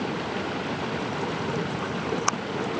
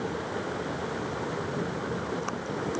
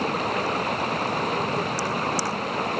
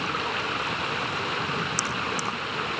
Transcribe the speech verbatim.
(no speech)